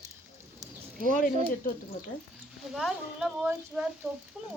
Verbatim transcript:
ஓடு இன்னும் எடுத்து ஊற்றுங்க. எல்லாம் ஓடிச்சு வேறு தொப்புன்னு